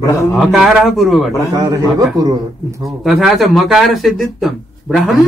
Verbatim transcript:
हकारः पूर्ववर्ती तथा च मकार सिद्धित्वम् ब्रह्म